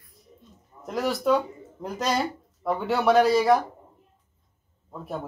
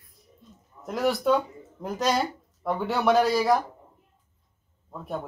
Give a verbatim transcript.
चलिए दोस्तों, मिलते हैं और वीडियो में बने रहिएगा। और क्या